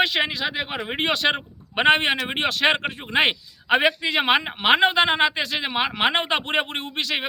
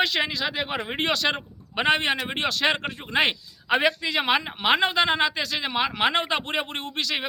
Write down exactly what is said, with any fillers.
અવશ્ય એની સાથે એકવાર વિડીયો શેર બનાવી અને વિડીયો શેર કરશું કે નહીં આ વ્યક્તિ જે માનવતાના નાતે છે જે માનવતા પૂરેપૂરી ઊભી છે